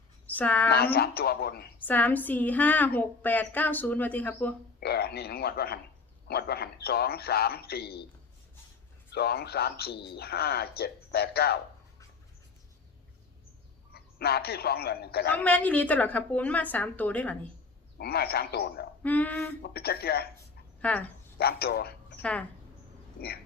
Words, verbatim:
สามสามตัวบนสามสี่ห้าหกแปดเก้าศูนย์มาทีครับปูเออนี่งวดว่าหันงวดว่าหันสองสามสี่สองสามสี่ห้าเจ็ดแปดเก้าหน้าที่สองเงินก็ได้ต้องแม่นที่นี้ตลอดครับปูมันมาสามตัวได้หรอนี่มาสามตัวแล้วอืมมันเป็นจักรยานค่ะสามตัวค่ะเนี่ย